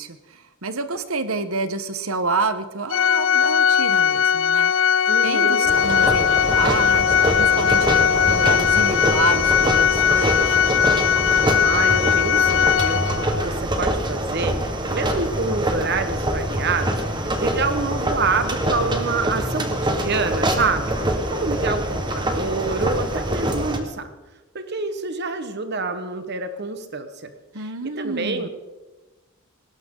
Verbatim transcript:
Mas eu gostei da ideia de associar o hábito a algo da rotina mesmo, né. Tem Uhum. você um treino prático, principalmente treinos individuais para estudante? Ah, eu tenho sim, viu? Você pode fazer, mesmo com os horários variados, pegar um novo hábito a uma ação cotidiana, sabe? Como ligar o computador ou até mesmo almoçar, porque isso já ajuda a manter a constância. E Hum. também